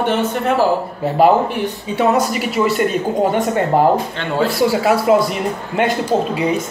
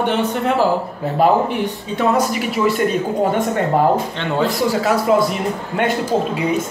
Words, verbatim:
Concordância verbal. Verbal? Isso. Então a nossa dica de hoje seria concordância verbal. É nóis. Professor Zé Carlos Flauzino, mestre do português.